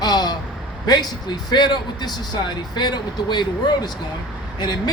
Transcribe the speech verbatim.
uh, basically fed up with this society, fed up with the way the world is going, and admit